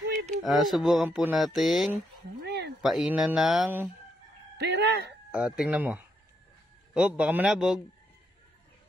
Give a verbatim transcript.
Uh, subukan po nating painan ng pera. Uh, tingnan mo. Oh, baka manabog.